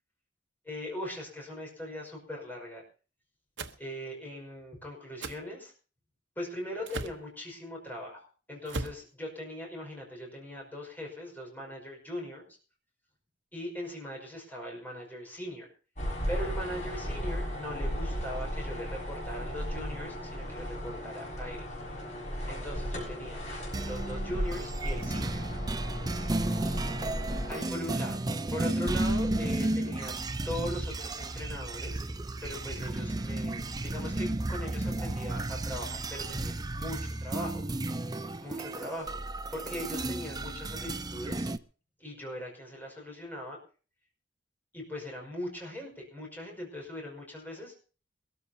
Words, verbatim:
Eh, uy, es que es una historia súper larga. Eh, en conclusiones, pues primero tenía muchísimo trabajo. Entonces yo tenía, imagínate, yo tenía dos jefes, dos manager juniors, y encima de ellos estaba el manager senior. Pero el manager senior no le gustaba que yo le reportara a los juniors, sino que le reportara a él. Entonces yo tenía los dos juniors y el senior. Ahí por un lado. Por otro lado, eh, tenía todos los otros entrenadores, pero pues ellos, me, digamos que con ellos aprendía a trabajar, pero tenía mucho trabajo, mucho trabajo, porque ellos tenían muchas solicitudes y yo era quien se las solucionaba y pues era mucha gente, mucha gente, entonces hubieron muchas veces